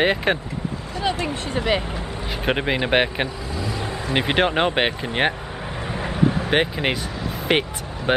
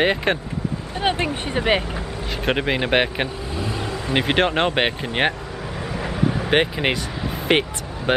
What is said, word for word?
Bacon? I don't think she's a bacon. She could have been a bacon. And if you don't know bacon yet, bacon is fit.